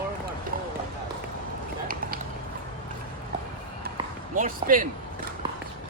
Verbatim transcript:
More spin.